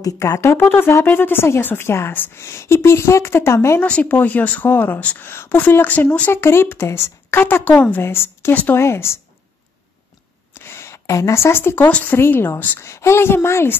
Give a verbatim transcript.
Κάτω από το δάπεδο της Αγίας Σοφιάς υπήρχε εκτεταμένος υπόγειος χώρος που φιλοξενούσε κρύπτες, κατακόμβες και στοές. Ένας αστικός θρύλος έλεγε μάλιστα